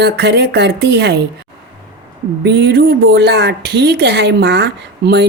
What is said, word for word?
नखरे करती है। बीरू बोला, ठीक है माँ, मैं